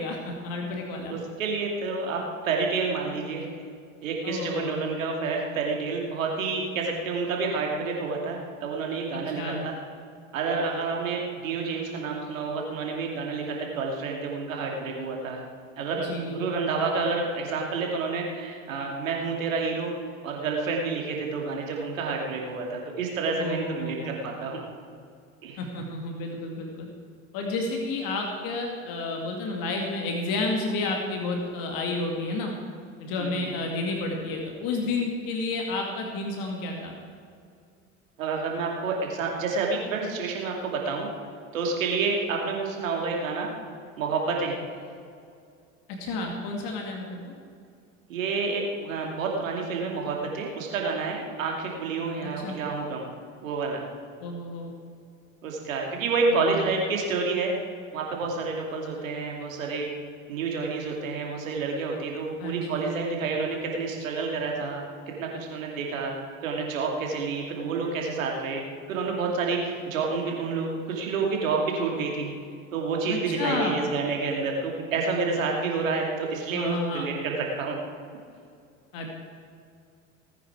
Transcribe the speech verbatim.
Heart break वाला। उसके लिए तो आप फेयरी टेल मान लीजिए। एक क्रिस्टोफर ओह! नोलन का वो है फेयरी टेल बहुत ही कह सकते हैं उनका भी हार्ट ब्रेक हुआ था, तब उन्होंने एक गाना अच्छा। लिखा था। अगर अगर आपने गियो जेम्स का नाम सुना होगा तो उन्होंने भी एक गाना लिखा था गर्लफ्रेंड जब उनका हार्ट ब्रेक हुआ था। अगर जी। गुरु रंधावा का अगर एग्ज़ाम्पल लें तो उन्होंने अ, मैं हूँ तेरा हीरो और गर्लफ्रेंड भी लिखे थे दो गाने जब उनका हार्ट ब्रेक हुआ था। तो इस तरह से मैं इनको रिलेट कर ओह! पाता हूँ। बिल्कुल, बिल्कुल। और जैसे कि आपका अ, बोलते हैं ना लाइफ में एग्ज़ाम्स भी आपकी बहुत अ, आई होगी, है ना? जो हुँ, हमें हुँ। अ, देनी पड़ती है, तो उस दिन के लिए आपका थीम सॉन्ग क्या था? अ, अगर मैं आपको एग्ज़ाम जैसे अभी करंट सिचुएशन में आपको बताऊँ, तो उसके लिए आपने वो सुना होगा एक गाना मोहब्बतें। अच्छा, कौन-सा गाना है मतलब वो? ये एक अ, बहुत पुरानी फ़िल्म है मोहब्बतें, उसका गाना है आँखें खुली हों या अच्छा। या हों गम, वो वाला। ओहो! उसका क्योंकि वो एक कॉलेज लाइफ़ की स्टोरी है, वहाँ पे बहुत सारे कपल्स होते हैं, बहुत सारे न्यू जॉइनीज़ होते हैं, बहुत सारी लड़कियाँ होती हैं, तो वो हाँ पूरी कॉलेज जी। लाइफ़ दिखाई है उन्होंने कितने स्ट्रगल करा था, कितना कुछ उन्होंने देखा, फिर उन्होंने जॉब कैसे ली, फिर वो लोग कैसे साथ रहे, फिर उन्होंने बहुत सारी जॉब उनके उन लोग कुछ लोगों की जॉब भी छूट गई थी, तो वो चीज़ भी दिखाई गई है अच्छा! इस गाने के अंदर, तो ऐसा मेरे साथ भी हो रहा है, तो इसलिए हाँ, मैं हाँ, उसको हाँ। रिलेट कर सकता हूँ। अ